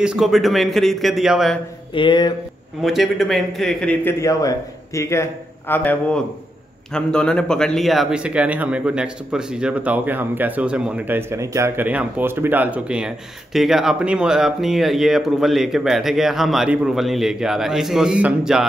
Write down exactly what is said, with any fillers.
इसको भी डोमेन खरीद के दिया हुआ है, ये मुझे भी डोमेन खरीद के दिया हुआ है, ठीक है। अब वो हम दोनों ने पकड़ लिया, अब इसे कह रहे हैं हमें कोई नेक्स्ट प्रोसीजर बताओ कि हम कैसे उसे मोनेटाइज करें, क्या करें। हम पोस्ट भी डाल चुके हैं, ठीक है, अपनी अपनी ये अप्रूवल लेके बैठे गए, हमारी अप्रूवल नहीं लेके आ रहा है, इसको समझा